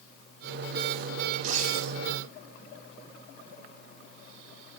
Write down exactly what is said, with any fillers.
(no speech)